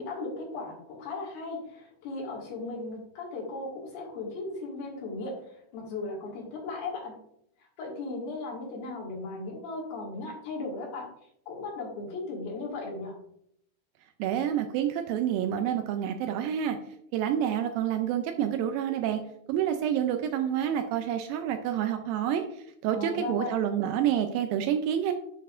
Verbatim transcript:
đọc được kết quả cũng khá là hay. Thì ở trường mình các thầy cô cũng sẽ khuyến khích sinh viên thử nghiệm mặc dù là có thể thất bại các bạn. Vậy thì nên làm như thế nào để mà những nơi còn ngại thay đổi các bạn cũng bắt đầu khuyến khích thử nghiệm như vậy được nhỉ? Để mà khuyến khích thử nghiệm ở nơi mà còn ngại thay đổi ha, thì lãnh đạo là còn làm gương chấp nhận cái rủi ro này bạn, cũng như là xây dựng được cái văn hóa là coi sai sót là cơ hội học hỏi, tổ Ờ, chức các ra buổi vậy. thảo luận mở nè, khen tự sáng kiến ha,